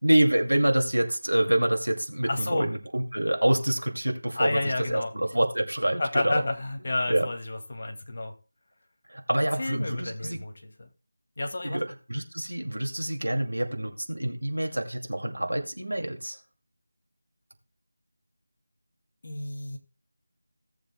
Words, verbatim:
Ne, we wenn man das jetzt äh, wenn man das jetzt mit Ach 'nem so. neuen Kumpel ausdiskutiert, bevor Ah, ja, man sich ja, das erst genau. mal auf WhatsApp schreibt, genau. Ja, jetzt Ja. weiß ich, was du meinst, genau. Aber ja, Erzähl wü mir über würdest deine du sie Emojis, ja. Ja, sorry, was? Wür würdest du sie würdest du sie gerne mehr benutzen in E-Mails, sage ich jetzt mal, auch in Arbeits-E-Mails? I